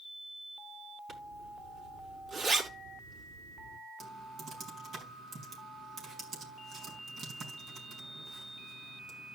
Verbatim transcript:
(no speech)